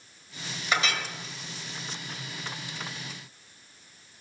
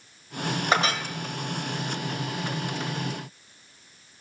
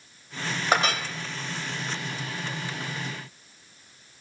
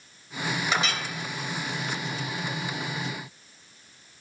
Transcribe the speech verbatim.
(no speech)